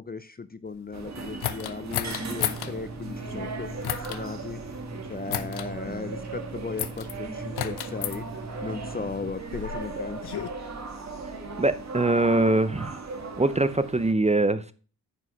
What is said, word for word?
cresciuti con la trilogia Alien tre, quindi ci sono questi personaggi, cioè rispetto poi a quattro, cinque e sei, non so, te cosa ne pensi? Beh, eh, oltre al fatto di eh,